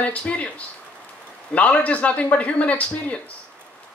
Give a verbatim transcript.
experience. Knowledge is nothing but human experience.